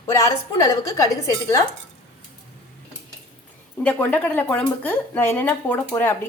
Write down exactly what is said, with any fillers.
ஒரு அரை ஸ்பூன் அளவுக்கு கடுகு சேர்த்துக்கலாம். இந்த கொண்டக்கடலை குழம்புக்கு நான் என்னென்ன போட போகிறேன் அப்படி